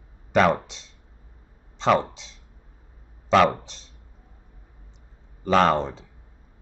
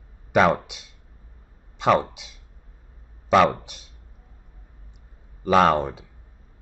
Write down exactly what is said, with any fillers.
doubt, pout, bout, loud.